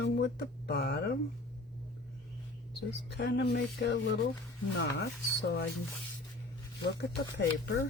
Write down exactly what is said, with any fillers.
And with the bottom, just kind of make a little knot so I can look at the paper.